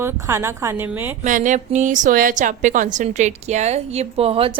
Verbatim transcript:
और खाना खाने में मैंने अपनी सोया चाप पे कंसंट्रेट किया है। ये बहुत